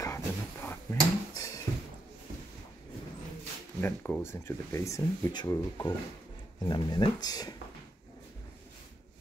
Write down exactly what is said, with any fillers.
garden apartment that goes into the basement, which we will go in a minute.